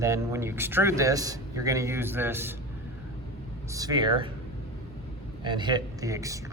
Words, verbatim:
Then when you extrude this, you're gonna use this sphere and hit the extrude.